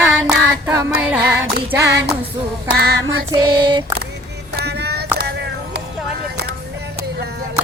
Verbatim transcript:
નાથ મળ્યા બીજાનું શું કામ છે.